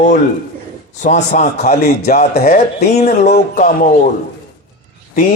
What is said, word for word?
बोल श्वासा खाली जात है तीन लोक का मोल।